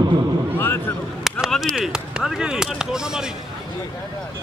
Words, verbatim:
चल वध गई वध गई